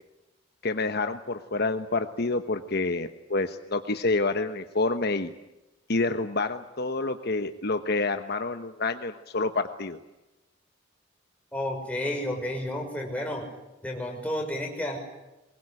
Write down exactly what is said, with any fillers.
que me dejaron por fuera de un partido porque pues no quise llevar el uniforme y, y derrumbaron todo lo que, lo que armaron en un año en un solo partido. Ok, ok, John, pues bueno, de pronto tienes que